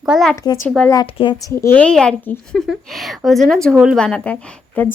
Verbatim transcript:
গলা আটকে যাচ্ছে গলা আটকে যাচ্ছে এই আর কি, ওই জন্য ঝোল বানাতে হয়। তা